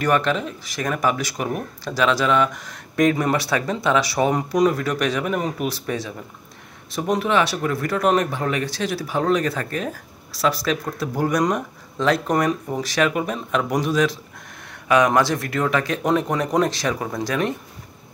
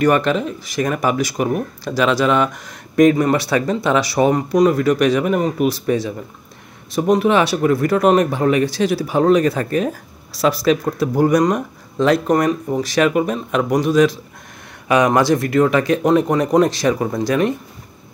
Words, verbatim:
Video আকারে সেখানে publish করব। যারা যারা পেইড মেম্বার্স থাকবেন তারা সম্পূর্ণ ভিডিও পেয়ে যাবেন এবং টুলস পেয়ে যাবেন। সো বন্ধুরা, আশা করি ভিডিওটা অনেক ভালো লেগেছে। যদি ভালো লেগে থাকে সাবস্ক্রাইব করতে ভুলবেন না, লাইক কমেন্ট এবং শেয়ার করবেন, আর বন্ধুদের মাঝে ভিডিওটাকে অনেক অনেক অনেক শেয়ার করবেন জানি।